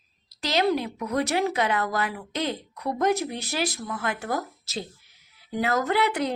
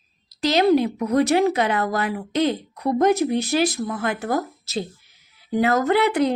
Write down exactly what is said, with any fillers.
તેમને ભોજન કરાવવાનું એ ખૂબ જ વિશેષ મહત્ત્વ છે. નવરાત્રિ